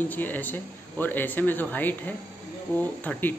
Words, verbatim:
inch ऐसे, और ऐसे में जो हाइट है वो थर्टी